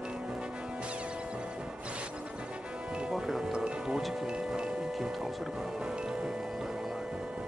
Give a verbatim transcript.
お化けだったら同時期に一気に倒せるからな。特に問題はない。